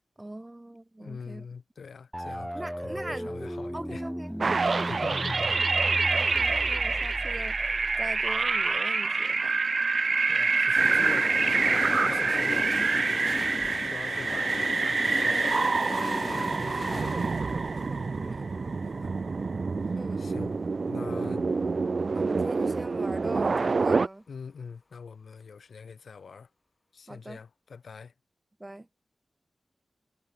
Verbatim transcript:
哦，OK，嗯，对啊，这样比那较口那 头上会好一 OK 点。OK，那那我下次再多问你问题吧。对啊，其实这个这个事情主要是把那个饭给烧好，然后煮熟了之后嗯，行，那那我们今天就先玩到这里吧。嗯嗯，那我们有时间可以再玩儿，好的，先这样，拜拜。拜拜。